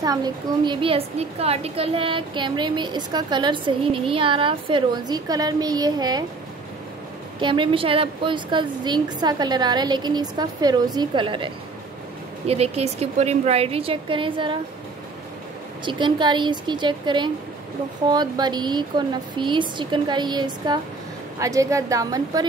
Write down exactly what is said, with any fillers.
अस्सलामुअलैकुम। ये भी एस्लिक का आर्टिकल है। कैमरे में इसका कलर सही नहीं आ रहा, फिरोजी कलर में ये है। कैमरे में शायद आपको इसका जिंक सा कलर आ रहा है, लेकिन इसका फिरोजी कलर है। ये देखिए, इसके ऊपर एम्ब्रॉयडरी चेक करें ज़रा, चिकनकारी इसकी चेक करें, बहुत बारीक और नफीस चिकनकारी ये इसका आ जाएगा दामन पर।